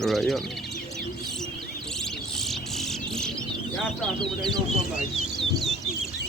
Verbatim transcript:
Pero ayun. Yata, ito mo na inom ko, guys.